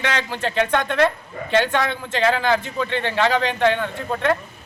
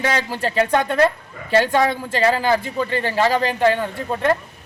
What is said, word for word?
ಮುಂಚೆ ಕೆಲಸ ಆಗ್ತವೆ. ಕೆಲಸ ಆಗಕ್ಕೆ ಮುಂಚೆ ಯಾರನ್ನ ಅರ್ಜಿ ಕೊಟ್ಟರೆ ಇದಂಗೆ ಆಗವೆ ಅಂತ ಏನೋ ಅರ್ಜಿ ಕೊಟ್ಟರೆ